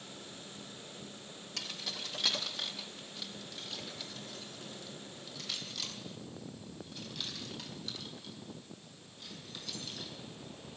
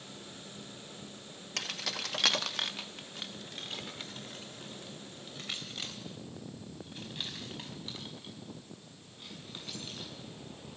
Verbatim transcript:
(no speech)